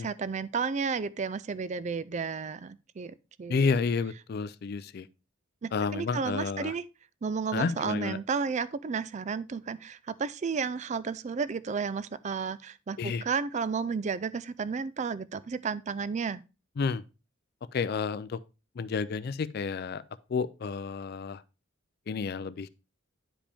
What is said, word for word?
kesehatan mentalnya gitu ya, Mas, ya, beda-beda. Oke oke. Iya iya, betul, setuju sih. Nah, Eee, tapi nih memang, kalau Mas tadi eee nih, ngomong-ngomong heeh, soal gimana gimana? mental ya, aku penasaran tuh kan, apa sih yang hal tersulit gitu loh yang Mas, eee, Iya. lakukan kalau mau menjaga kesehatan mental gitu, apa sih tantangannya? Hmm, oke, eee, untuk menjaganya sih kayak aku, eee, ini ya, lebih